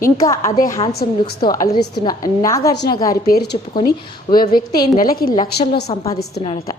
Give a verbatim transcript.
ఇంకా అదే హ్యాండ్సమ్ లుక్స్తో అలరిస్తున్న నాగార్జున గారి పేరు చెప్పుకొని ఓ వ్యక్తి నెలకి లక్షల్లో సంపాదిస్తున్నాడట.